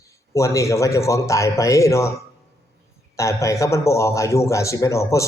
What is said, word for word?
งวดนี้ก็ว่าเจ้าของตายไปเนาะตายไปครับมันบ่ออกอายุก็สิแม่นออกพศ